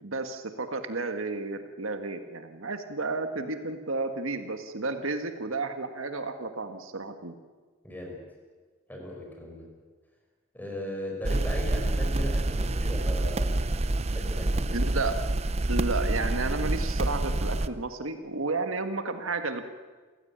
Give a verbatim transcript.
بس فقط لا غير، لا غير. يعني عايز بقى تضيف انت تضيف، بس ده البيزك وده احلى حاجه واحلى طعم الصراحه فيه. جامد. حلو أوي الكلام ده. آه، ده بيبقى أي أكلات كده أكل مصري ولا أكل أجنبي؟ لا لا، يعني انا ماليش الصراحه غير في الاكل المصري، ويعني هم كام حاجه اللي